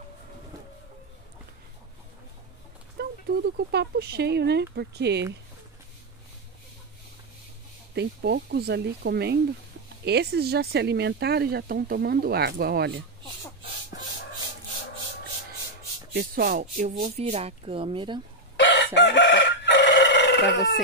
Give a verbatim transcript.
Estão tudo com o papo cheio, né? Porque tem poucos ali comendo. Esses já se alimentaram e já estão tomando água, olha. Pessoal, eu vou virar a câmera, certo? Para vocês